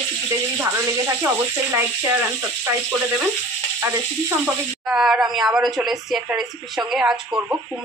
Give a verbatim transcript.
রেসিপিটা যদি ভালো লেগে থাকে অবশ্যই লাইক শেয়ার অ্যান্ড সাবস্ক্রাইব করে দেবেন। আর রেসিপি সম্পর্কে আর আমি আবারও চলে এসেছি একটা রেসিপির সঙ্গে। আজ করব